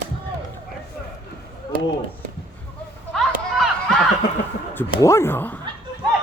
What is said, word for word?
오. 쟤 뭐하냐?